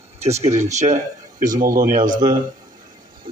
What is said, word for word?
Tezkerince bizim Molla Niyaz'da